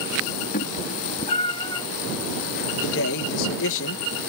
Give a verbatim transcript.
Today, this edition